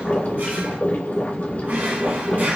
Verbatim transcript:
(no speech)